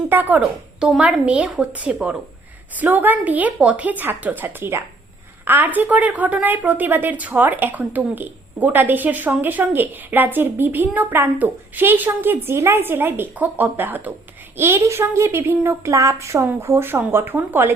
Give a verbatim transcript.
চিন্তা করো তোমার মেয়ে হচ্ছে বড় স্লোগান দিয়ে পথে ছাত্রছাত্রীরা। আরজি করের ঘটনায় প্রতিবাদের ঝড় এখন তুঙ্গে। গোটা দেশের সঙ্গে সঙ্গে রাজ্যের বিভিন্ন প্রান্ত, সেই সঙ্গে জেলায় জেলায় বিক্ষোভ অব্যাহত। এরই সঙ্গে বিভিন্ন ক্লাব, সংঘ, সংগঠন, কলেজ